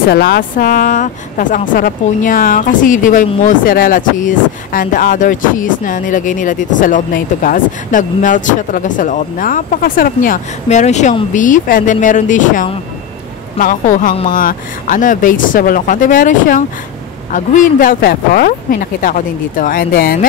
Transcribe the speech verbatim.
Sa lasa, tas ang sarap po niya kasi di ba yung mozzarella cheese and the other cheese na nilagay nila dito sa loob na ito guys, nag-melt siya talaga sa loob. Napakasarap niya. Meron siyang beef and then meron din siyang makakuhang mga ano vegetable ng konti. Meron siyang uh, green bell pepper, may nakita ko din dito, and then